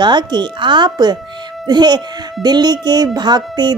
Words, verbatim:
कि आप दिल्ली की भागती